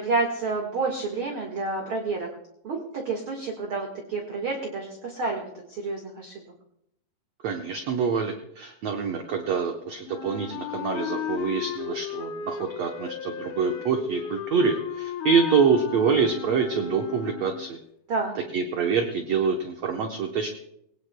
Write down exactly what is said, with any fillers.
Появляется больше время для проверок. Были такие случаи, когда вот такие проверки даже спасали вот от серьезных ошибок? Конечно, бывали. Например, когда после дополнительных анализов выяснилось, что находка относится к другой эпохе и культуре, и это успевали исправить до публикации. Так. Такие проверки делают информацию точнее